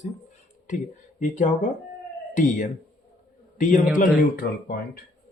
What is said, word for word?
ठीक है, ये क्या होगा टी एन, टी एन मतलब न्यूट्रल पॉइंट।